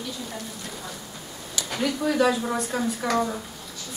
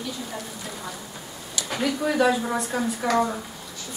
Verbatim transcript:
Відповідач Броварська міська рада.